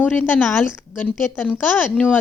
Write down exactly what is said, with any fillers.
ಮೂರಿಂದ ನಾಲ್ಕು ಗಂಟೆ ತನಕ ನೀವು